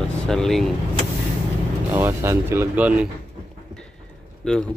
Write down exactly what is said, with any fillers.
Seling kawasan Cilegon nih. Duh,